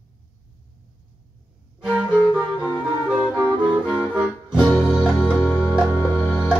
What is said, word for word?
(no speech)